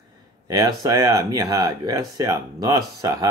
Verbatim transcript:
Essa é a minha rádio, essa é a nossa rádio.